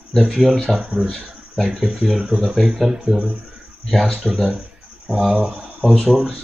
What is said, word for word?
the fuels are produced, like a fuel to the vehicle, fuel gas to the uh, households,